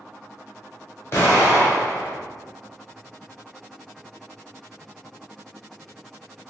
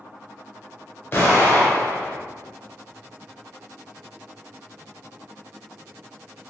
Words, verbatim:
(no speech)